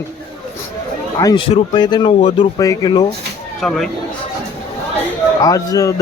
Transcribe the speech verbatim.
ऐंशी रुपये ते नव्वद रुपये किलो चालू आहे आज.